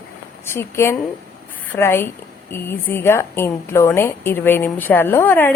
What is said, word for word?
Chicken fry ఈజీగా ఇంట్లోనే ఇరవై నిమిషాల్లో రెడీ.